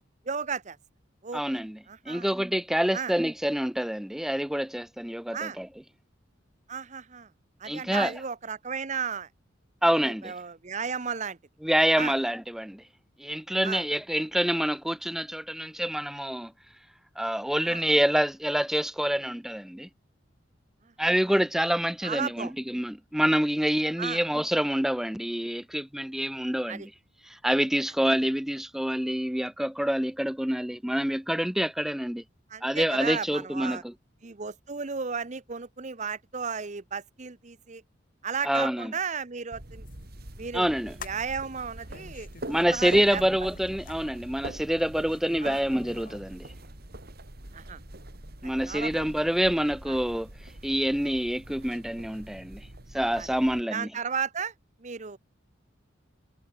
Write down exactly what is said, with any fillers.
యోగా చేస్తారు. ఓకే. అవునండి. ఆహా! ఇంకొకటి ఆ! కాలిస్థానిక్స్ అని ఉంటదండి. అది కూడా చేస్తాను యోగాతో ఆ! పాటి. ఆహాహా! అది అంటే ఇంకా అది ఒక రకమైన ఈ వ అవునండి. వ్యాయామం లాంటిది. ఆ! వ్యాయామాలాంటివండి. ఇంట్లోనే ఆ! ఎక్ ఇంట్లోనే మనం కూర్చున్న చోట నుంచే మనము ఆహ్, ఆ! ఒళ్ళుని ఎలా ఎలా చేసుకోవాలని ఉంటదండి. అవి ఆహాహా! గూడా చాలా చాలా మంచిదండి బావుంది. ఒంటికి. మన మనం ఇంగ ఇయన్నీ ఆ! ఏం అవసరం ఉండవండి. ఎక్విప్‌మెంట్ ఏమి అది. ఉండవండి. అవి అది. తీసుకోవాలి, ఇవి తీసుకోవాలి, ఇవి అక్కడ కొనాలి, ఇక్కడ కొనాలి. మనం ఎక్కడుంటే అక్కడేనండి. అంతే అదే కదా! అదే మనం చోటు ఆహ్, మనకు. ఈ వస్తువులు అన్నీ కొనుక్కుని వాటితో ఆ ఈ బస్కీలు తీసి అలా అవునండి. కాకుండా మీరు సింప్ మీరు అవునండి. వ్యాయామం అన్నది మన స్వతహాగా శరీర చేస్తారు. బరువుతోని అవునండి. మన శరీర బరువుతోని ఆ! వ్యాయామం జరుగుతదండి. ఆహా! అది మన చాలా శరీరం బావుంది. బరువే మనకు ఇయన్నీ ఎక్విప్‌మెంట్ అన్నీ ఉంటాయండి. సా అది. దాని సామాన్లన్నీ. తర్వాత మీరు